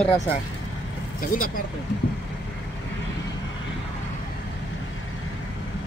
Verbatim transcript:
Raza. Segunda parte.